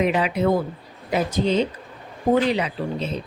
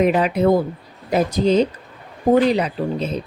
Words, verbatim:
पेढा ठेवून त्याची एक पुरी लाटून घ्यायची.